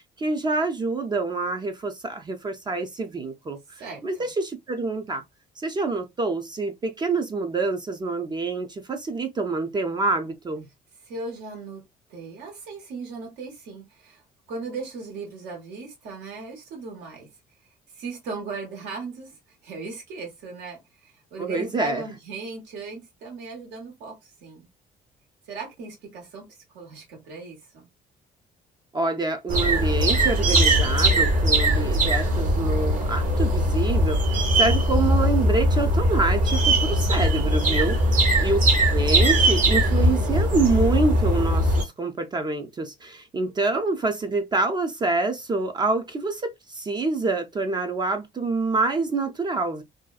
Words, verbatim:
que já ajudam a reforçar reforçar esse vínculo. Mas Certo. deixa eu te perguntar, você já notou se pequenas mudanças no ambiente facilitam manter um hábito? Se eu já notei, ah, sim, sim, já notei sim. Quando eu deixo os livros à vista, né, eu estudo mais. Se estão guardados, eu esqueço, né. Pois Organizar o é. ambiente antes também ajuda no foco, sim. Será que tem explicação psicológica para isso? Olha, um ambiente organizado com objetos no ato visível serve como um lembrete automático para o cérebro, viu? E o ambiente influencia muito os nossos comportamentos. Então, facilitar o acesso ao que você precisa tornar o hábito mais natural.